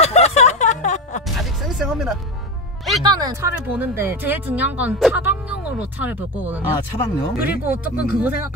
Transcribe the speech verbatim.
아직 쌩쌩합니다. 일단은 차를 보는데 제일 중요한 건 차박용으로 차를 볼 거거든요. 아, 차박용? 그리고 조금 음. 그거 생각